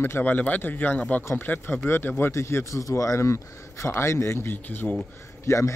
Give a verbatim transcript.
Mittlerweile weitergegangen, aber komplett verwirrt. Er wollte hier zu so einem Verein irgendwie so, die einem